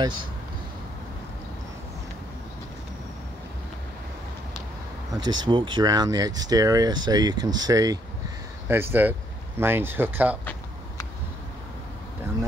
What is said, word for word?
guys. I just walked you around the exterior so you can see there's the mains hookup down there.